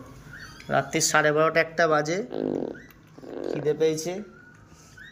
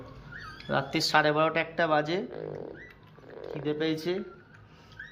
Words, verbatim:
রাত্রি সাড়ে বারোটা একটা বাজে, খিদে পেয়েছে।